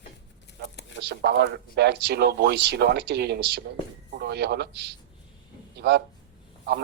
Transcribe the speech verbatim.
বাবার ব্যাগ ছিল, বই ছিল, অনেক কিছু জিনিস ছিল, পুরো ইয়ে হলো। এবার